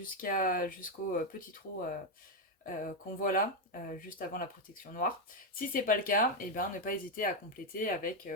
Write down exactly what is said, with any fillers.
jusqu'à jusqu'au petit trou euh, euh, qu'on voit là, euh, juste avant la protection noire. Si c'est pas le cas, eh ben, ne pas hésiter à compléter avec